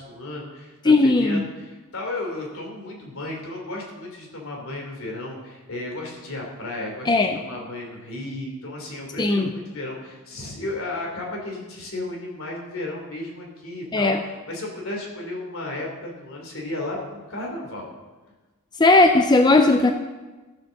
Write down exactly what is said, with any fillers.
suando, tá Sim. fedendo. Tal, eu eu tomo muito banho, então eu gosto muito de tomar banho no verão, eh, gosto de ir à praia, gosto de É. tomar banho no rio, então, assim, eu prefiro Sim. muito verão. Se a acaba que a gente se reúne mais no verão mesmo aqui e tal, É. mas se eu pudesse escolher uma época do ano, seria lá para o carnaval. Sério? Você gosta do car